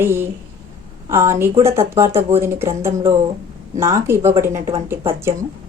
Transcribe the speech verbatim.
ఆ నిగూఢ తత్వార్థ బోధిని గ్రంథంలో నాకు ఇవ్వబడినటువంటి పద్యము.